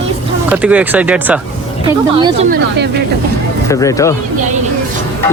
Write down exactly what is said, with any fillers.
कतिको एक्साइटेड छ? एकदम, यो चाहिँ मेरो फेभरेट हो। फेभरेट हो?